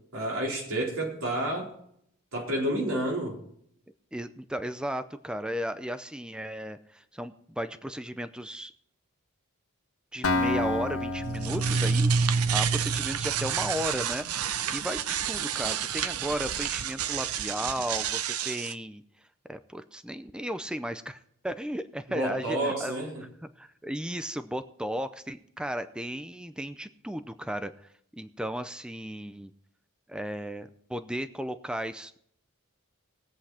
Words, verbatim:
A, a estética tá, tá predominando. E- Então, exato, cara. E, e assim, é, são vai de procedimentos de meia hora, vinte minutos aí, a procedimentos de até uma hora, né? E vai de tudo, cara. Você tem agora preenchimento labial, você tem. É, putz, nem, nem eu sei mais, cara. É, a ge- Botox, a- o- né? isso, Botox, tem, cara, tem, tem de tudo, cara. Então, assim, é, poder colocar isso.